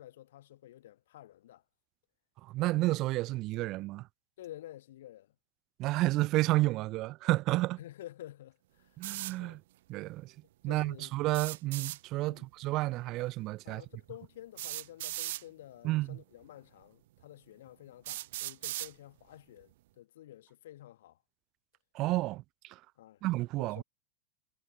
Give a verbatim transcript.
来说，他是会有点怕人的。那那个时候也是你一个人吗？对的，那也是一个人。那还是非常勇啊，哥。有点东西。那除了嗯，除了徒步之外呢，还有什么其他情况？冬天的话，因为加拿大冬天的山路比较漫长，它的雪量非常大，所以对冬天滑雪的资源是非常好。哦，那很酷啊！